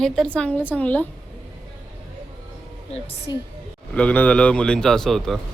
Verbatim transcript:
हे तर चांगलं चांगलं. Let's see. लग्न झाल्यावर मुलींचं असं होतं,